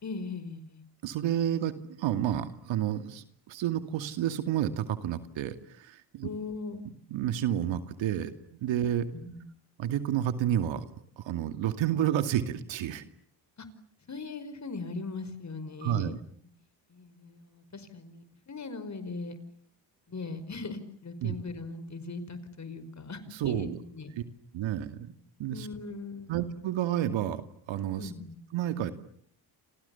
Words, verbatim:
ええええええ。それが、まあまあ、あの、す普通の個室でそこまで高くなくて、うーん。飯もうまくて、で、うん。挙句の果てには、あの、露天風呂がついてるっていう。あ、そういう船ありますよね。はい。ええ、もう確かに船の上で、ね、露うん。天風呂なんて贅沢というか、いいでそう、すね。いね。で、しうーん。タイミングが合えば、あの、すうん。瀬戸内海